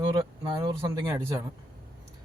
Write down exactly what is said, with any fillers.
നൂറ് നാനൂറ് സംതിങ് അടിച്ചാണ്.